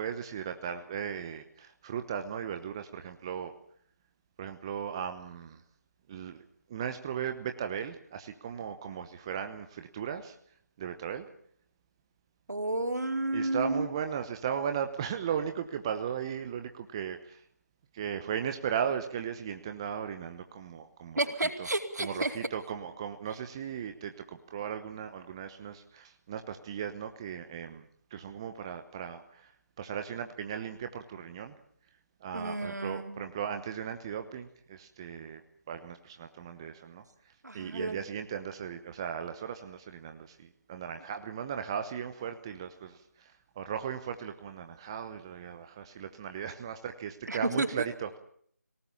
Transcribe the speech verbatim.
puedes deshidratar eh, frutas, ¿no? Y verduras, por ejemplo, por ejemplo, am, l- una vez probé betabel, así como, como si fueran frituras de betabel. Y estaba muy Um, buenas, estaba buena. Lo único que pasó ahí, lo único que, que fue inesperado es que al día siguiente andaba orinando como, como rojito, como rojito, como, como, no sé si te tocó probar alguna, alguna vez unas, unas pastillas, ¿no? Que, em, que son como para, para pasar así una pequeña limpia por tu riñón. Ah, por ejemplo, por mm, ejemplo, antes de un antidoping, este, algunas personas toman de eso, ¿no? Y, y al día ah, siguiente andas, ori- o sea, a las horas andas orinando así, anaranjado, primero anaranjado así bien fuerte y luego después, o rojo bien fuerte y luego como anaranjado y luego ya baja así la tonalidad, ¿no? Hasta que este queda muy clarito.